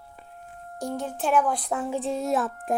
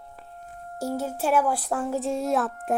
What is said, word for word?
İngiltere başlangıcı iyi yaptı.